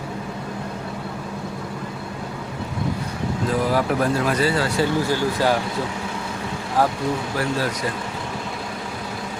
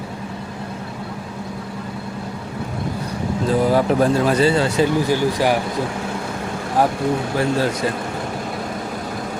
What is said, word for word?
જો આપણે બંદરમાં જઈએ સહેલું સહેલું છે આ જો આપણું બંદર છે.